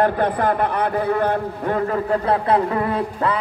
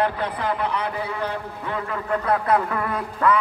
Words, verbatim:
Kerjasama ada Iwan mundur ke belakang dulu.